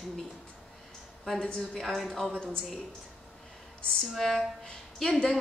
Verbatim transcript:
geniet. Want dit is op die ouend al wat ons het. So, een ding